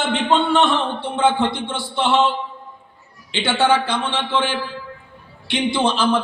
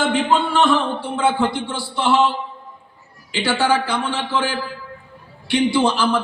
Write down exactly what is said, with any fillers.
বিপন্ন হও, তোমরা ক্ষতিগ্রস্ত হও, এটা তারা কামনা করে। কিন্তু আমাদের